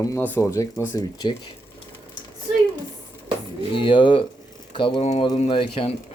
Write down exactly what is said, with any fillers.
Nasıl olacak? Nasıl bitecek? Suyumuz. Yağı kavurma modundayken